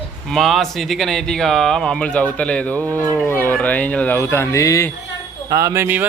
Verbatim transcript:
మా స్నితికనైతే ఇక మామూలు చదువుతలేదు, రేంజ్లో చదువుతుంది. మేము ఇవ